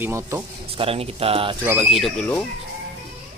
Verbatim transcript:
Moto. Sekarang ini kita coba bagi hidup dulu.